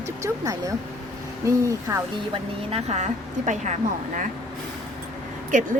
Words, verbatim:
จุ๊บๆหน่อยเร็วนี่ข่าวดีวันนี้นะคะที่ไปหาหมอนะเกล็ดเลือด